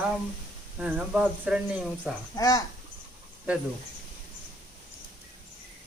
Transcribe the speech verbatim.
Nampak training usah. Ya. Itu.